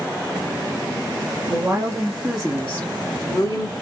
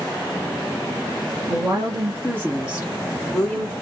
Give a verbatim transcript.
The wild enthusiast, William